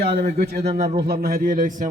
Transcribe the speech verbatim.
aleme göç edenler ruhlarına hediye eyle.